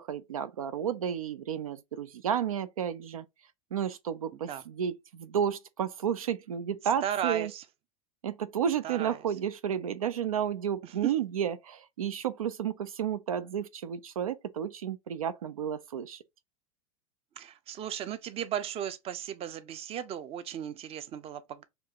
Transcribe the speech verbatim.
и для огорода, и время с друзьями, опять же. Ну и чтобы Да. посидеть в дождь, послушать медитации. Стараюсь. Это тоже ты Стараюсь. находишь время. И даже на аудиокниге, и еще плюсом ко всему ты отзывчивый человек. Это очень приятно было слышать. Слушай, ну тебе большое спасибо за беседу. Очень интересно было пог